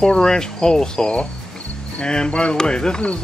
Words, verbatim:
quarter inch hole saw. And by the way, this is